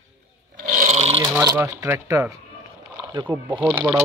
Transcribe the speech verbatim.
और ये हमारे पास ट्रैक्टर देखो बहुत बड़ा